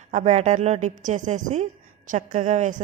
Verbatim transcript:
ఆ బ్యాటర్లో డిప్ చేసేసి చక్కగా వేసే